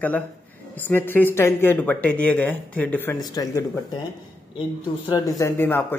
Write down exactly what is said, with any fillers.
Colour. इसमें three style के दुपट्टे दिए गए हैं, थ्री डिफरेंट स्टाइल के दुपट्टे हैं। एक दूसरा डिजाइन भी मैं आपको